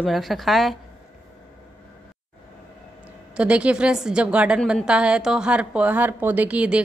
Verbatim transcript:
में रख रखा है। तो देखिए फ्रेंड्स, जब गार्डन बनता है तो हर हर पौधे की देख